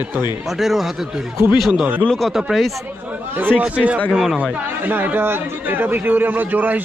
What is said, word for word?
তৈরি, পাটেরও হাতের তৈরি, খুবই সুন্দর। এগুলো কত প্রাইস? সিক্স পিস আগে মনে হয় না, এটা এটা বিক্রি করি আমরা জোড়া।